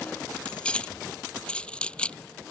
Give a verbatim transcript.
(no speech)